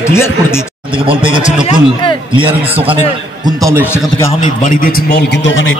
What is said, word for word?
clear করে দিয়েছে, থেকে বল পেয়ে গেছেন নকুল, ক্লিয়ারেন্স ওখানে কুন্তলের, সেখান থেকে হামিদ বাড়ি দিয়েছেন বল, কিন্তু ওখানে